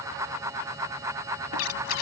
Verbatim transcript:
(no speech)